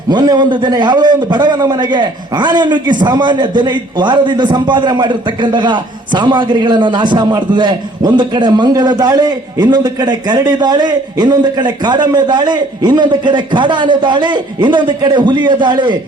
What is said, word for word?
ಮೊನ್ನೆ ಒಂದು ದಿನ ಯಾವುದೋ ಒಂದು ಬಡವನ ಮನೆಗೆ ಆನೆ ನುಗ್ಗಿ ಸಾಮಾನ್ಯ ದಿನ ವಾರದಿಂದ ಸಂಪಾದನೆ ಮಾಡಿರ್ತಕ್ಕಂತಹ ಸಾಮಗ್ರಿಗಳನ್ನು ನಾಶ ಮಾಡ್ತದೆ. ಒಂದು ಕಡೆ ಮಂಗಲ ದಾಳಿ, ಇನ್ನೊಂದು ಕಡೆ ಕರಡಿ ದಾಳಿ, ಇನ್ನೊಂದು ಕಡೆ ಕಾಡಮ್ಮೆ ದಾಳಿ, ಇನ್ನೊಂದು ಕಡೆ ಕಾಡಾನೆ ದಾಳಿ, ಇನ್ನೊಂದು ಕಡೆ ಹುಲಿಯ ದಾಳಿ.